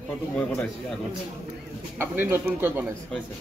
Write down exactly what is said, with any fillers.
photo মই বনাইছি আগত আপুনি নতুনকৈ বনাইছে